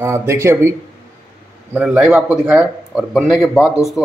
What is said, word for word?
देखिए अभी मैंने लाइव आपको दिखाया और बनने के बाद दोस्तों